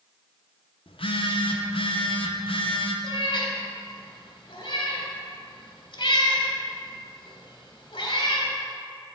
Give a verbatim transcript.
(no speech)